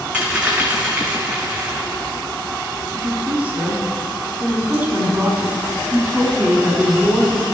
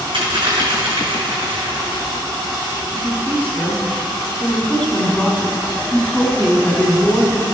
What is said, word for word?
Difícil, pero entonces my heart is too totally like in war.